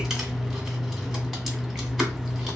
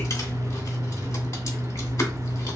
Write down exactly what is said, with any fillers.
(no speech)